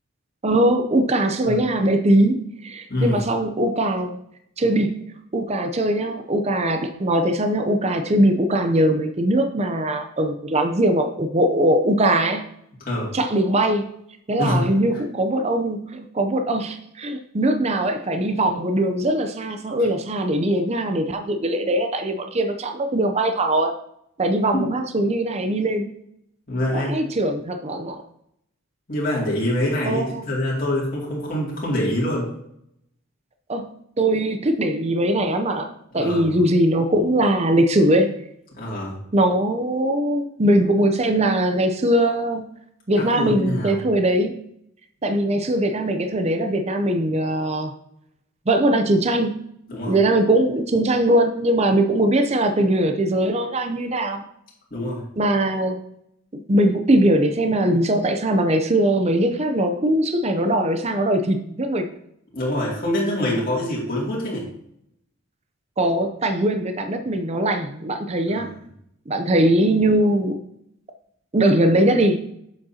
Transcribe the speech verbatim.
Ờ, u cà chơi với nhà bé tí, nhưng mà Ừ. xong u cà chơi bịp. U cà chơi nhá, u cà nói thế xong nhá, u cà chơi bịp, u cà nhờ mấy cái nước mà ở láng giềng mà ủng hộ u cà ấy Ờ. chặn đường bay. Thế là hình như cũng có một ông, có một ông nước nào ấy phải đi vòng một đường rất là xa, xa ơi là xa để đi đến Nga để tham dự cái lễ đấy, là tại vì bọn kia nó chặn mất cái đường bay thẳng rồi, phải đi vòng một phát xuống như thế này đi lên. Đấy. Vãi trưởng thật bạn ạ. Như bạn để ý mấy cái này Ô, chứ thật ra tôi không không không không để ý luôn. ơ, tôi thích để ý mấy này lắm bạn ạ, tại vì Ờ. dù gì nó cũng là lịch sử ấy. Ờ. Nó, mình cũng muốn xem là ngày xưa Việt Áp Nam dụng như mình cái nào. thời đấy, tại vì ngày xưa Việt Nam mình cái thời đấy là Việt Nam mình ờ, vẫn còn đang chiến tranh. Đúng rồi. Việt Nam mình cũng chiến tranh luôn, nhưng mà mình cũng muốn biết xem là tình hình ở thế giới nó đang như nào. Đúng rồi. Mà mình cũng tìm hiểu để xem là lý do tại sao mà ngày xưa mấy nước khác nó cũng suốt ngày nó đòi sang nó đòi thịt nước mình. Đúng rồi, không biết nước mình nó có cái gì cuốn hút thế này. Có tài nguyên với cả đất mình nó lành, bạn thấy Ờ. nhá, bạn thấy như đợt gần đây nhất đi,